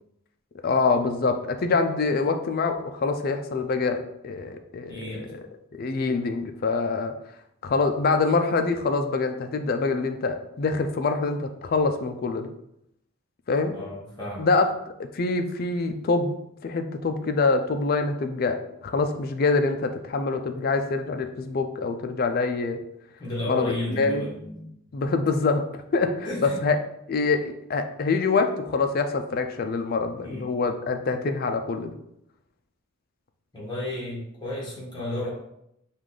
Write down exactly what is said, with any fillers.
اه بالظبط، هتيجي عند وقت ما خلاص هيحصل بقى يجي. يلدنج. ف خلاص بعد المرحلة دي خلاص بقى انت هتبدأ بقى اللي انت داخل في مرحلة انت تتخلص من كل ده. فاهم؟ اه ده فاهم. أكت- في في توب في حتة توب كده، توب لاين هتبقى خلاص مش قادر انت تتحمل، وتبقى عايز ترجع للفيسبوك او ترجع لأي ده مرض القرايب دي إدماني. بقى. بالظبط. بس ه... ي- هيجي وقت وخلاص يحصل فراكشن للمرض ده، اللي هو انت هتنهي على كل ده. والله كويس، ممكن أجرب.